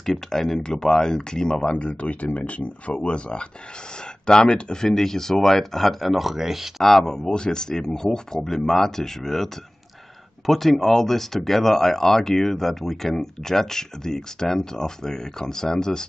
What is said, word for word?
gibt einen globalen Klimawandel durch den Menschen verursacht. Damit finde ich, soweit hat er noch recht. Aber wo es jetzt eben hochproblematisch wird, putting all this together, I argue that we can judge the extent of the consensus